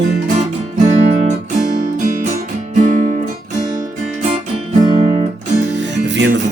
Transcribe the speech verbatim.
Він